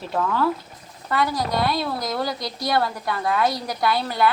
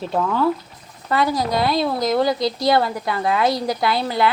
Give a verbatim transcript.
வச்சுட்டோம். பாருங்கங்க, இவங்க எவ்வளோ கெட்டியாக வந்துட்டாங்க. இந்த டைமில்